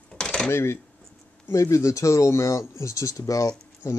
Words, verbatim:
maybe maybe the total amount is just about enough.